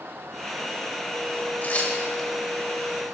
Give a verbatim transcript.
(no speech)